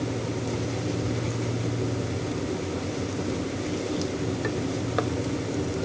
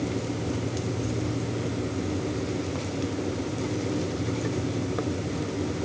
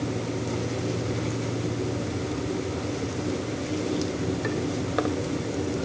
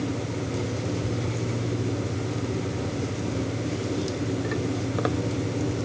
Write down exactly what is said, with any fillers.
(no speech)